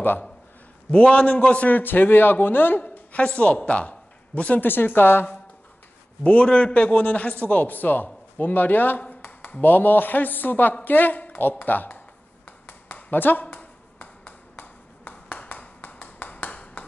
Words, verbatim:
뭐 하는 것을 제외하고는 할 수 없다. 무슨 뜻일까? 뭐를 빼고는 할 수가 없어. 뭔 말이야? 뭐뭐 할 수밖에 없다. 맞아?